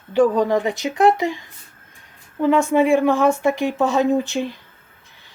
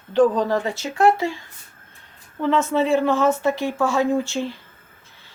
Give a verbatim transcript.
Довго треба чекати. У нас, мабуть, газ такий поганючий.